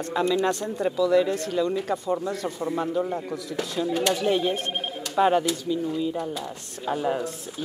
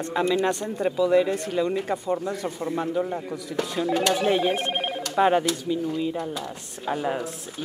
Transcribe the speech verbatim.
Amenaza entre poderes y la única forma es reformando la Constitución y las leyes para disminuir a las, a las